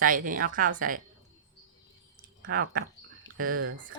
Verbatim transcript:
ใส่ทีนี้เอาข้าวใส่ข้าวกับเออ